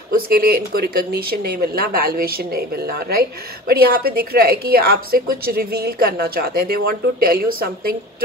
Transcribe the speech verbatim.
उसके लिए इनको रिकॉग्निशन नहीं मिलना, वैल्यूएशन नहीं मिलना, राइट। बट यहाँ पे दिख रहा है कि ये आपसे कुछ रिवील करना चाहते हैं, they want to tell you something